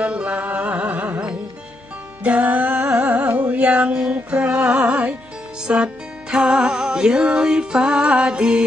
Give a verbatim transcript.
ดาวยังพรายศรัทธาเย้ยฟ้าดี